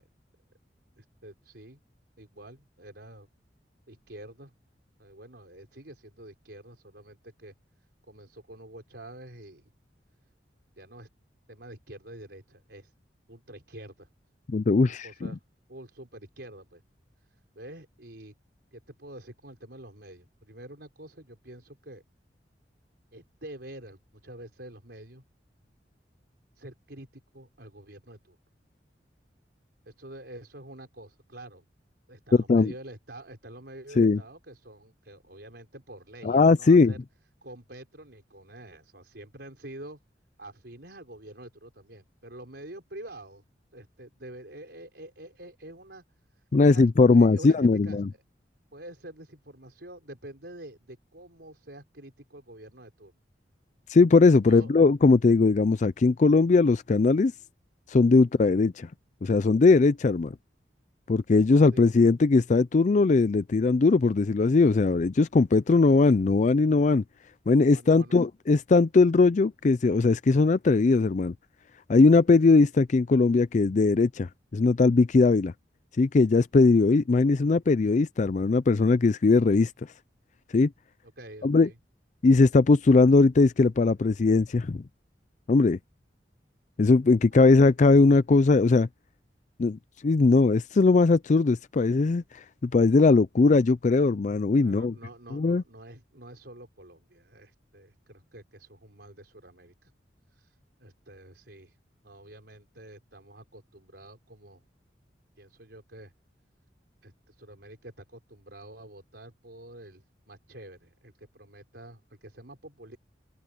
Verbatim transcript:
Este, sí, igual, era izquierda. Eh, bueno, él sigue siendo de izquierda, solamente que comenzó con Hugo Chávez y ya no es tema de izquierda y derecha, es ultra izquierda. Uy. Una cosa full super izquierda, pues. ¿Ves? Y ¿qué te puedo decir con el tema de los medios? Primero una cosa, yo pienso que es deber muchas veces de los medios ser crítico al gobierno de turno. Eso, de, eso es una cosa, claro. Están los medios del Estado, están los medios sí. del Estado que son, que obviamente por ley, ah, no sí. van a ser con Petro ni con eso, siempre han sido afines al gobierno de turno también. Pero los medios privados, este, debe, eh, eh, eh, eh, es una... Una desinformación, una ¿verdad? Puede ser desinformación, depende de, de cómo seas crítico al gobierno de turno. Sí, por eso, por ejemplo, como te digo, digamos, aquí en Colombia los canales son de ultraderecha, o sea, son de derecha, hermano, porque ellos al presidente que está de turno le, le tiran duro, por decirlo así, o sea, ellos con Petro no van, no van y no van. Bueno, es tanto, es tanto el rollo que, se, o sea, es que son atrevidos, hermano. Hay una periodista aquí en Colombia que es de derecha, es una tal Vicky Dávila, sí, que ella es periodista, imagínese una periodista, hermano, una persona que escribe revistas, ¿sí? Okay, hombre, okay. Y se está postulando ahorita, es que para la presidencia. Hombre, eso, ¿en qué cabeza cabe una cosa? O sea, no, no, esto es lo más absurdo, este país es el país de la locura, yo creo, hermano. Uy, no. No, no, no, no, es, no es solo Colombia, este, creo que, que eso es un mal de Sudamérica. Este, sí, obviamente estamos acostumbrados, como pienso yo que este, Sudamérica está acostumbrado a votar por el más chévere, el que prometa, el que sea más populista.